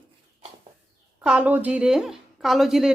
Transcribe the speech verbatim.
কালো জিরে কালো জিরে